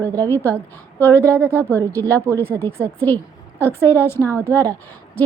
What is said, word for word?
વડોદરા વિભાગ વડોદરા તથા ભરૂચ જિલ્લા પોલીસ અધિક્ષક શ્રી અક્ષય રાજ નાઓ દ્વારા